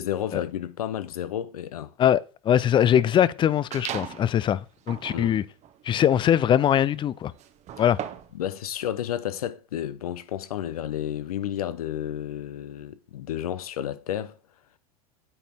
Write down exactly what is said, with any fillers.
zéro Euh, virgule pas mal zéro et un. ah, ouais, c'est ça, j'ai exactement ce que je pense. Ah, c'est ça. Donc Hmm. tu, tu sais, on sait vraiment rien du tout, quoi. Voilà. Bah, c'est sûr, déjà, t'as sept. euh, Bon, je pense là, on est vers les huit milliards de, de gens sur la Terre.